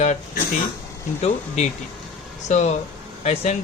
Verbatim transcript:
dot t into dt. So I send